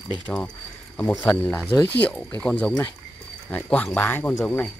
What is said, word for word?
để cho một phần là giới thiệu cái con giống này, đấy, quảng bá cái con giống này